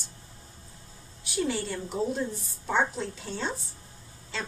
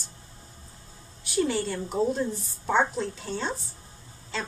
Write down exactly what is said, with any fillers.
She made him golden sparkly pants and